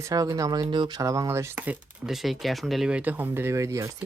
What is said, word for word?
এছাড়াও কিন্তু আমরা কিন্তু সারা বাংলাদেশ দেশে ক্যাশ অন ডেলিভারিতে হোম ডেলিভারি দিয়ে আসছি।